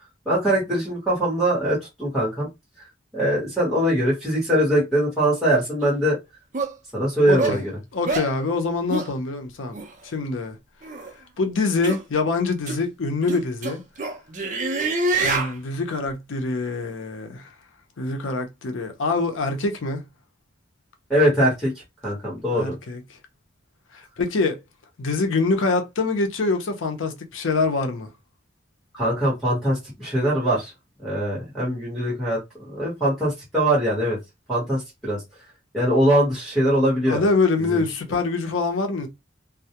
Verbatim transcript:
Ben karakteri şimdi kafamda e, tuttum kankam. E, sen ona göre fiziksel özelliklerini falan sayarsın. Ben de sana söylerim ona Okey. göre. Okey abi, o zaman ne yapalım biliyor musun? Tamam. Şimdi bu dizi, yabancı dizi, ünlü bir dizi. Yani dizi karakteri. Dizi karakteri. Abi bu erkek mi? Evet, erkek kankam, doğru. Erkek. Peki dizi günlük hayatta mı geçiyor yoksa fantastik bir şeyler var mı? Kankam, fantastik bir şeyler var. E, hem gündelik hayat e, fantastik de var yani, evet. Fantastik biraz. Yani olağan dışı şeyler olabiliyor Hadi böyle bir de dizinin içinde. süper gücü falan var mı?